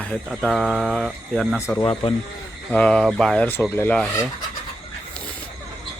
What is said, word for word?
आहेत. आता यांना सर्व आपण बाहेर सोडलेलं आहे.